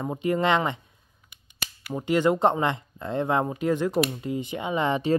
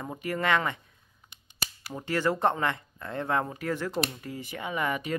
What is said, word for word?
một tia ngang này, một tia dấu cộng này. Đấy, và một tia dưới cùng thì sẽ là tia